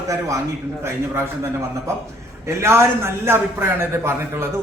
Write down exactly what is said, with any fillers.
ആൾക്കാർ വാങ്ങിയിട്ടുണ്ട്. കഴിഞ്ഞ പ്രാവശ്യം തന്നെ വന്നപ്പം എല്ലാവരും നല്ല അഭിപ്രായമാണ് ഇത് പറഞ്ഞിട്ടുള്ളത്.